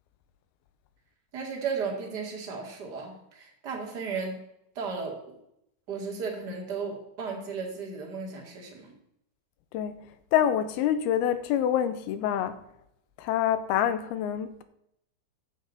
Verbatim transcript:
但是这种毕竟是少数啊，大部分人到了五十岁，可能都忘记了自己的梦想是什么。对，但我其实觉得这个问题吧，它答案可能